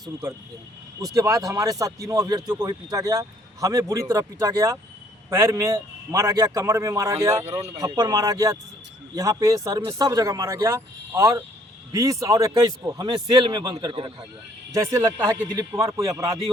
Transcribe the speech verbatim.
शुरू कर देते हैं। उसके बाद हमारे साथ तीनों अभ्यर्थियों को भी पीटा गया, हमें बुरी तरह पीटा गया, पैर में मारा गया, कमर में मारा गया, थप्पड़ मारा गया, यहाँ पे सर में सब जगह मारा गया और बीस और इक्कीस को हमें सेल में बंद करके रखा गया। जैसे लगता है कि दिलीप कुमार कोई अपराधी